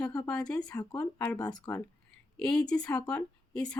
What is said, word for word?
শাখা পাওয়া যায় সাকল আর বাসকল। এই যে সাকল, এই